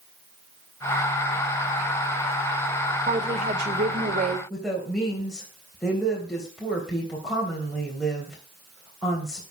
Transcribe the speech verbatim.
Hardly had you ridden away. Without means, they lived as poor people commonly live, on